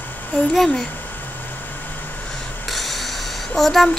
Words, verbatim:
Öyle mi? O adam